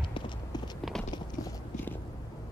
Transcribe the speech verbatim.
(no speech)